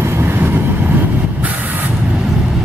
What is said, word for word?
(no speech)